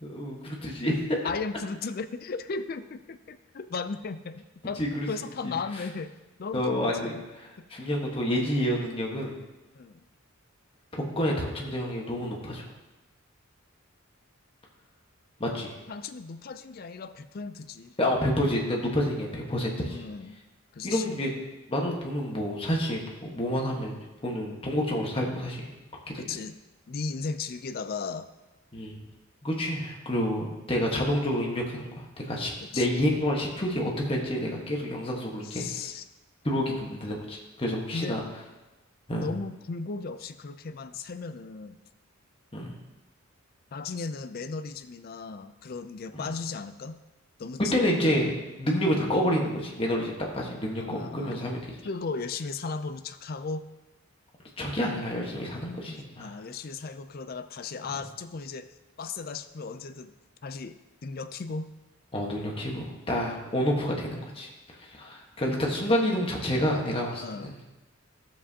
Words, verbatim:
어 그렇듯이. 아이엠 그루트네. 맞네. 나 그치 벌써 답 그루트지. 나왔네. 너무 어 아니 좋지. 중요한 건 또 예지 예어 능력은 음. 복권의 당첨자 확률이 너무 높아져. 맞지? 당첨이 높아진 게 아니라 백 퍼센트지. 야, 백 퍼센트지. 그러니까 높아지는 게 백 퍼센트지. 음. 이런 그치. 게 많은 돈은 뭐 사실 뭐 뭐만 하면 돈은 돈 걱정으로 살고 사실 그렇게 돼. 그치. 네 인생 즐기다가 음, 그렇지. 그리고 내가 자동적으로 입력하는 거야. 내가 십, 내 그치. 이 행동을 십 초 뒤에 어떻게 할지 내가 계속 영상 속으로 이렇게 들어오게끔 만드는 거지. 그래서 근데 혹시나 응, 너무 굴곡이 없이 그렇게만 살면은 응, 나중에는 매너리즘이나 그런 게 응. 빠지지 않을까? 너무 그때는 이제 능력을 다 꺼버리는 거지. 매너리즘 딱 빠지. 능력 꺼 끄면서 아, 하면 되지. 그리고 열심히 살아보는 척하고 척이 아니라 열심히 사는 거지. 아 열심히 살고 그러다가 다시 아 조금 이제 빡세다 싶으면 언제든 다시 능력 키고 어, 능력 키고 딱 온오프가 되는 거지. 그러니까 일단 순간이동 자체가 내가 봤을 때는 어,